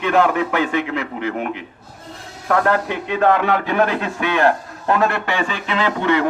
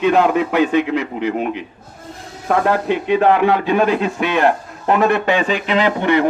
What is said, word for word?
ਠੇਕੇਦਾਰ ਦੇ ਪੈਸੇ ਕਿਵੇਂ ਪੂਰੇ ਹੋਣਗੇ, ਸਾਡਾ ਠੇਕੇਦਾਰ ਨਾਲ ਜਿਨ੍ਹਾਂ ਦੇ ਹਿੱਸੇ ਆ ਉਹਨਾਂ ਦੇ ਪੈਸੇ ਕਿਵੇਂ ਪੂਰੇ